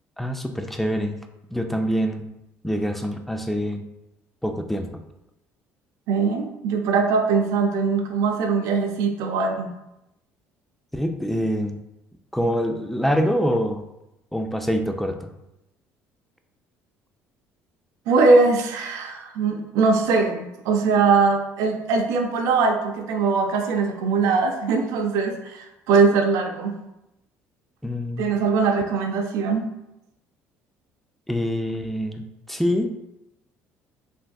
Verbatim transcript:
Ah, súper chévere. Yo también llegué hace, un- hace poco tiempo. ¿Eh? Yo por acá pensando en cómo hacer un viajecito o algo. ¿Sí? Eh, ¿como largo o, o un paseíto corto? Pues, n- no sé, o sea, el, el tiempo lo vale porque tengo vacaciones acumuladas, entonces puede ser largo. Mm, ¿Tienes alguna recomendación? eh, sí,